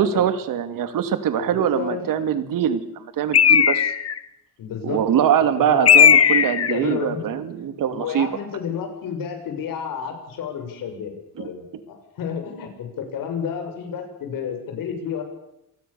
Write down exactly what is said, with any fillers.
فلوسها وحشه يعني، هي فلوسها بتبقى حلوه لما تعمل ديل، لما تعمل ديل بس. بالظبط. والله اعلم بقى هتعمل كل قد ايه بقى، ايوه. فاهم انت هو يا عم انت ونصيبك. دلوقتي بعت بيعه قعدت شهر مش شغال. انت الكلام ده مفيش بقى استابيليتي فيه.